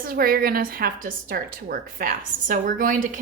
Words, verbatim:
This is where you're gonna have to start to work fast. So we're going to